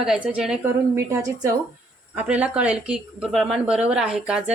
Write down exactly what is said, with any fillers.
बघायचं जेणेकरून मिठाची चव आपल्याला कळेल की प्रमाण बरोबर आहे का। जर